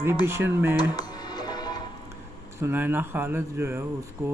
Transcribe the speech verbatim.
exhibition में सुनैना खालिद जो है उसको